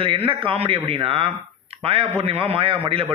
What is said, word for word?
இதில் என்ன காமெடி அப்படின்னா, மாயா பூர்ணிமா மாயா மடியில்